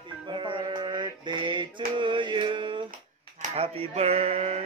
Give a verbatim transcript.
Happy birthday to you. Happy birthday.